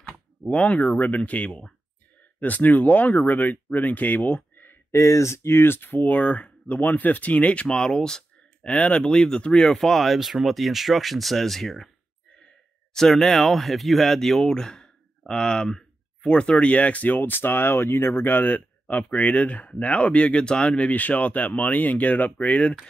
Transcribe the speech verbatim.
longer ribbon cable. This new longer ribbon, ribbon cable is used for the one fifteen H models, and I believe the three oh fives from what the instruction says here. So now, if you had the old um, four thirty X, the old style, and you never got it upgraded, now would be a good time to maybe shell out that money and get it upgraded.